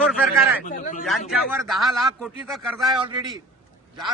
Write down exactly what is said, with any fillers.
सरकार आहे, यांच्यावर दहा लाख कोटीचं कर्ज आहे ऑलरेडी.